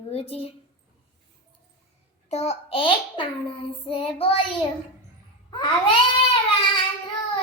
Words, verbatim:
તો એક માણસે બોલ્યું, હવે